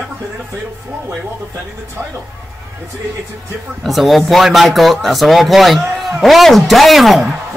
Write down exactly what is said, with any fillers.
Never been in a fatal four-way while defending the title. It's, it, it's a different. That's a low point, Michael. That's a low point. Oh, damn!